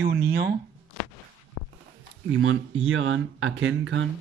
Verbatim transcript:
Pionier, wie man hieran erkennen kann.